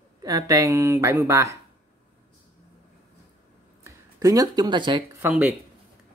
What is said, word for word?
à, trang bảy mươi ba. Thứ nhất chúng ta sẽ phân biệt